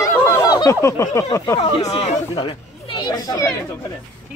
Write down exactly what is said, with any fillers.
洗澡去。洗澡去。快点走，快点。